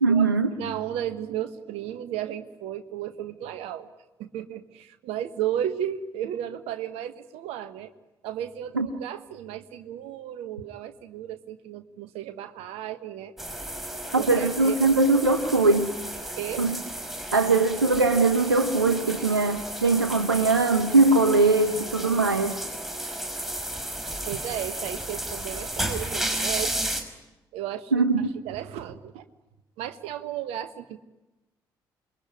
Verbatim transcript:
uhum. na onda dos meus primos, e a gente foi, foi, foi muito legal. Mas hoje eu já não faria mais isso lá, né? Talvez em outro lugar, assim, mais seguro, um lugar mais seguro, assim, que não, não seja barragem, né? Às vezes o lugar mesmo que eu fui. Quê? Às vezes o lugar mesmo que eu fui, que tinha gente acompanhando, tinha colete e tudo mais. Pois é, isso aí que é bem mais seguro. É, eu acho, uhum. acho interessante. Mas tem algum lugar, assim, que